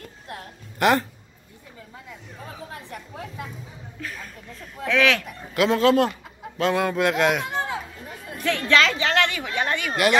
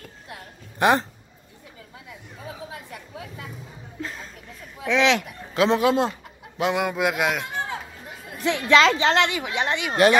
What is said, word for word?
¿Ah? Dice mi hermana, ¿cómo comer se acuesta? Aunque no se puede. Eh. ¿Cómo, cómo? Vamos, vamos por acá. Sí, ya, ya la dijo, ya la dijo. Ya la